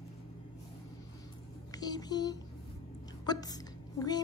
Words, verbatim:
Baby, what's green?